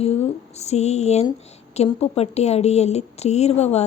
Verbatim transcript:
U C N ಕೆಂಪು ಪಟ್ಟಿಯ ಅಡಿಯಲ್ಲಿ ತೀವ್ರವಾದ